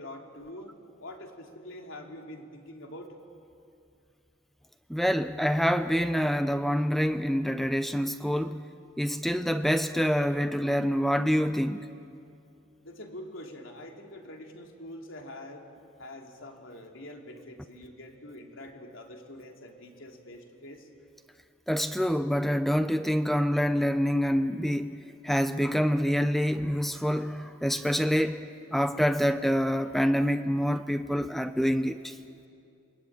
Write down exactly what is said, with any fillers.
Lot two. What specifically have you been thinking about? Well, I have been uh, the wondering in the traditional school is still the best uh, way to learn. What do you think? That's a good question. I think the traditional schools have has some uh, real benefits. You get to interact with other students and teachers face to face. That's true, but uh, don't you think online learning and be has become really useful, especially after that uh, pandemic? More people are doing it.